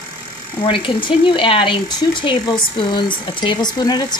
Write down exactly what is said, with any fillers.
And we're going to continue adding two tablespoons, a tablespoon at a